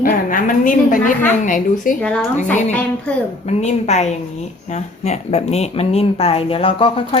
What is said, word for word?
เออนะมันนิ่มไปนิดนึงไหนดูสิเดี๋ยวเราต้องใส่แป้งเพิ่มมันนิ่มไปอย่างนี้นะเนี่ยแบบนี้มันนิ่มไปเดี๋ยวเราก็ค่อยๆ